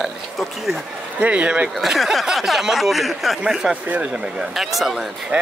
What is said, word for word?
Tô aqui. E aí, Gemegani? Chamando o Uber. Como é que foi a feira, Gemegani? Excelente. É.